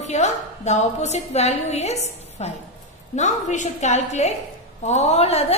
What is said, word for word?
Here the opposite value is five. Now we should calculate all other